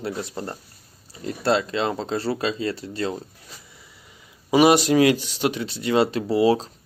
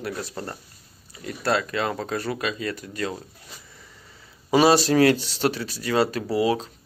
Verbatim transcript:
Господа. Итак, я вам покажу, как я это делаю. У нас имеется сто тридцать девятый блок.